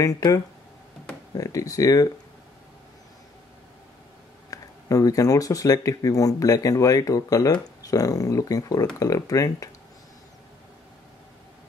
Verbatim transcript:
enter, that is here. Now we can also select if we want black and white or color. So I'm looking for a color print.